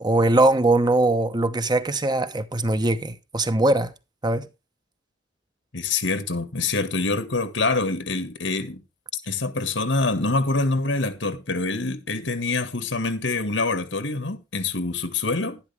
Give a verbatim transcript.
o el hongo, ¿no? O lo que sea que sea, eh, pues no llegue o se muera, ¿sabes? Es cierto, es cierto. Yo recuerdo, claro, el, el- el- esta persona, no me acuerdo el nombre del actor, pero él, él tenía justamente un laboratorio, ¿no? En su subsuelo.